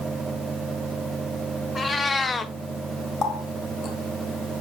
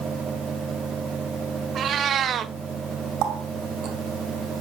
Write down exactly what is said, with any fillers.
(no speech)